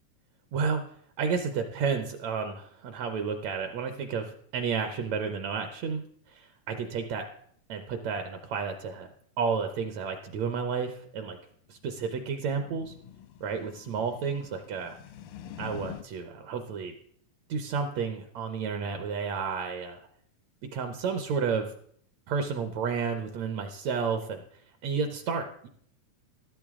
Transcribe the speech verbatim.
Well, I guess it depends on on how we look at it. When I think of any action better than no action, I could take that and put that and apply that to all the things I like to do in my life and like specific examples, right? With small things like uh, I want to uh, hopefully do something on the internet with A I, uh, become some sort of personal brand within myself, and and you have to start.